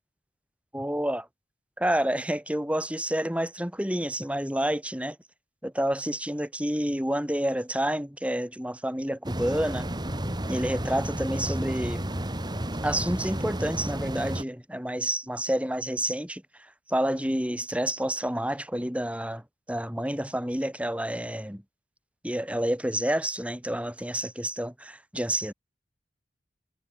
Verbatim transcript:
Boa. Cara, é que eu gosto de série mais tranquilinha, assim, mais light, né? Eu tava assistindo aqui One Day at a Time, que é de uma família cubana, e ele retrata também sobre assuntos importantes, na verdade, é mais uma série mais recente, fala de estresse pós-traumático ali da, da mãe da família, que ela é ia- ela ia pro exército, né? Então ela tem essa questão de ansiedade